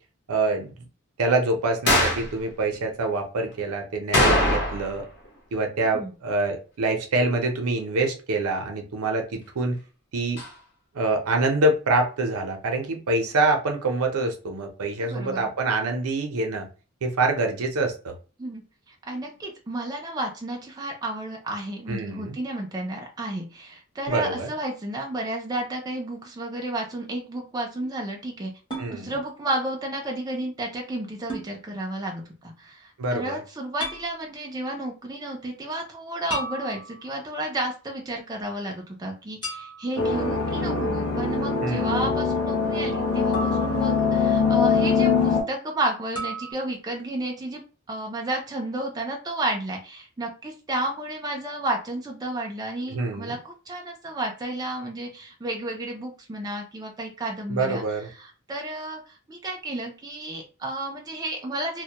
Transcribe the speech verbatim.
अ, त्याला जोपासण्यासाठी तुम्ही पैशाचा वापर केला, ते ज्ञान घेतलं किंवा त्या हं. अ, लाईफस्टाईलमध्ये तुम्ही इन्व्हेस्ट केला आणि तुम्हाला तिथून ती अ, आनंद प्राप्त झाला. कारण की पैसा आपण कमवतच असतो. मग पैशासोबत बरोबर. आपण आनंदही घेणं हे फार गरजेचं असतं. हं. अ, नक्कीच मला ना वाचनाची फार आवड आहे. म्हणजे हं. होती नाही म्हणता येणार, आहे. तर अ, बरोबर. असं व्हायचं ना बऱ्याचदा आता काही बुक्स वगैरे वाचून एक बुक वाचून झालं ठीक आहे. दुसरं हं. बुक मागवताना कधी-कधी त्याच्या किमतीचा विचार करावा लागत होता. तर अ, बरोबर. सुरुवातीला म्हणजे जेव्हा नोकरी नव्हती तेव्हा थोडं अवघड व्हायचं किंवा थोडा जास्त विचार करावा लागत होता, की हे घेऊ की नको घेऊ? पण मग हं. जेव्हापासून नोकरी आली तेव्हापासून मग अ, हे जे पुस्तकं मागवण्याची किंवा विकत घेण्याची जी अ, माझा छंद होता ना तो वाढलाय. नक्कीच त्यामुळे माझं वाचनसुद्धा वाढलं आणि मला हं. खूप छान असं वाचायला म्हणजे वेगवेगळे बुक्स म्हणा किंवा काही कादंबऱ्या. बरोबर. तर अ, मी काय केलं, की अ, म्हणजे हे मला जे